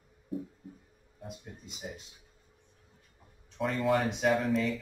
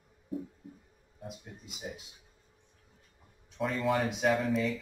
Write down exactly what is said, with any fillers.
That's fifty-six. twenty-one and seven make